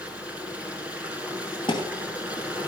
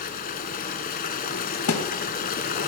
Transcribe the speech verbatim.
(no speech)